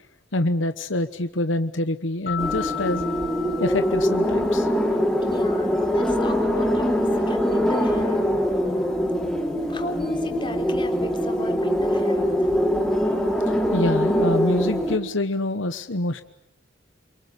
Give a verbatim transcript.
I mean, that's uh, cheaper than therapy and just as effective sometimes. Yeah, let's talk about music and mental health. How music directly affects our mental health. Yeah, uh, music gives uh, you know us emotion